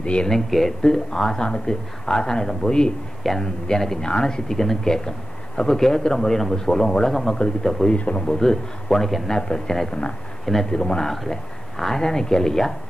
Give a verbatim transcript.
இது என்னன்னு கேட்டு ஆசானுக்கு ஆசானிடம் போய் என் எனக்கு ஞானம் சித்திக்கன்னு கேட்கணும். அப்போ கேட்குற முறையை நம்ம சொல்லுவோம். உலக மக்கள்கிட்ட போய் சொல்லும்போது உனக்கு என்ன பிரச்சனை இருக்குன்னா, என்ன திருமணம் ஆகலை, ஆசானை கேளையா